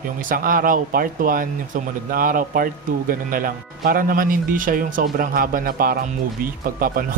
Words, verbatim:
Yung isang araw, part one, yung sumunod na araw, part two, ganun na lang. Para naman hindi siya yung sobrang haba na parang movie pagpapanood